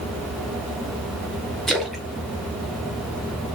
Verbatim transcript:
(no speech)